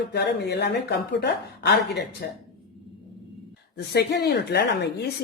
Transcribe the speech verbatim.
தவிர இது எல்லாமே கம்ப்யூட்டர் ஆர்கிடெக்சர். செகண்ட் யூனிட்ல நம்ம ஈஸி